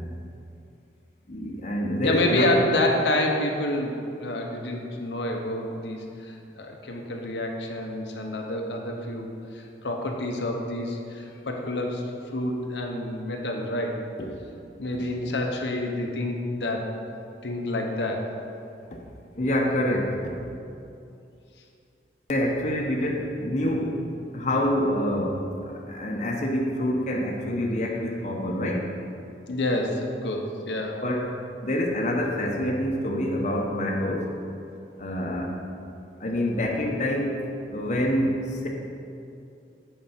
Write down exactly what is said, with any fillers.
And Yeah, maybe then at that time people uh, didn't know about these uh, chemical reactions and other other few properties of these particular s- fruit and metal, right? Maybe in such way they think that think like that. yeah, correct. They actually didn't knew how uh, an acidic fruit can actually react with copper, right? Yes, of course. Yeah. But there is another fascinating story about tomatoes. Uh, I mean, back in time when